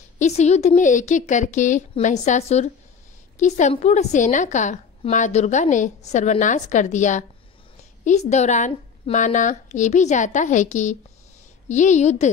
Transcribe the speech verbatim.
इस युद्ध में एक एक करके महिषासुर की संपूर्ण सेना का माँ दुर्गा ने सर्वनाश कर दिया। इस दौरान माना ये भी जाता है कि ये युद्ध